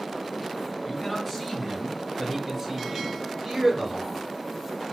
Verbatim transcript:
You cannot see him, but he can see you. Fear the Lord.